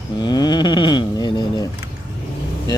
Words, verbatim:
อืมนี่นี่นี่